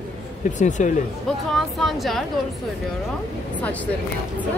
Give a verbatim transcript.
Hepsini söyleyin. Batuhan Sancar, doğru söylüyorum. Saçlarımı yaptı.